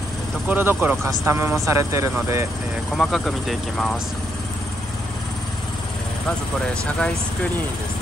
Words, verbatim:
ところどころカスタムもされているので、えー、細かく見ていきます。えー、まずこれ車外スクリーンです